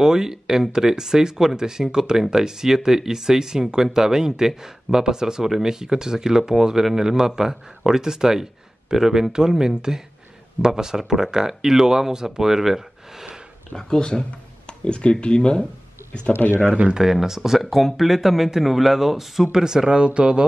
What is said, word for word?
Hoy entre seis cuarenta y cinco treinta y siete y seis cincuenta veinte va a pasar sobre México, entonces aquí lo podemos ver en el mapa. Ahorita está ahí, pero eventualmente va a pasar por acá y lo vamos a poder ver. La cosa es que el clima está para llorar de altaneras, o sea, completamente nublado, súper cerrado todo.